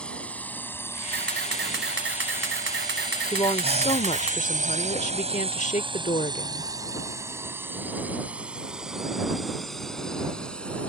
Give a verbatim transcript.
He longed so much for some honey that she began to shake the door again.